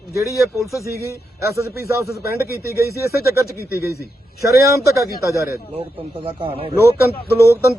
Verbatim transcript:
ਜਿਹੜੀ ਇਹ ਪੁਲਿਸ ਸੀਗੀ ਐਸਐਸਪੀ ਸਾਹਿਬ ਸਸਪੈਂਡ ਕੀਤੀ ਗਈ ਸੀ, ਇਸੇ ਚੱਕਰ 'ਚ ਕੀਤੀ ਗਈ ਸੀ। ਸ਼ਰੇਆਮ ਧੱਕਾ ਕੀਤਾ ਜਾ ਰਿਹਾ ਜੀ। ਲੋਕਤੰਤਰ ਦਾ ਘਾਣ ਹੈ। ਲੋਕ ਲੋਕਤੰਤਰ